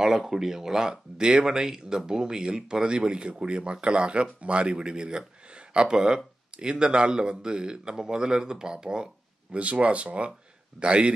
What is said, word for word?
வாழக்கூடியவங்களா தேவனை இந்த பூமியில் பிரதிபலிக்கக்கூடிய மக்களாக மாறிவிடுவீர்கள். அப்போ இந்த நாளில் வந்து நம்ம முதல்ல இருந்து பார்ப்போம், விசுவாசம், தைரியம்,